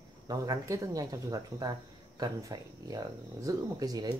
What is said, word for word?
nó gắn kết rất nhanh trong trường hợp chúng ta cần phải uh, giữ một cái gì đấy